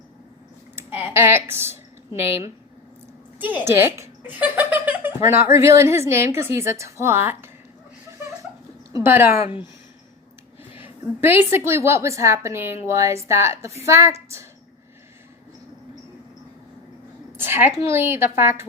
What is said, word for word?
X. X. Name. Dick. Dick. We're not revealing his name because he's a twat. But, um, basically what was happening was that the fact, technically the fact